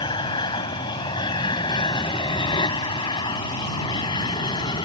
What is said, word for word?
(no speech)